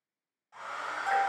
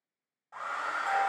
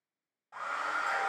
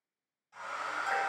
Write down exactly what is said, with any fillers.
(no speech)